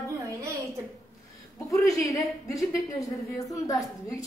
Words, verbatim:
Öyle eğitim. Bu projeyle bilişim teknolojileri ve yazılım dersleri